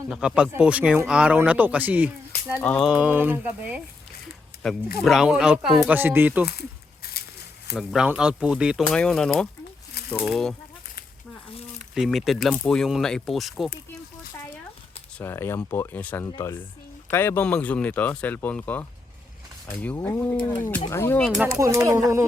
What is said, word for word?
nakapag-post ngayong araw na to kasi um, nag-brown out po kasi dito. Nag-brown out po dito ngayon, ano? So, limited lang po yung na-post ko. Tikim po tayo. So, ayan po yung santol. Kaya bang mag-zoom nito? Cellphone ko? Ayun. Ayun. Naku, no, no, no, no.